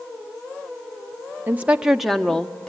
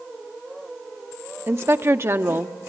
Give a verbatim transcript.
Inspector General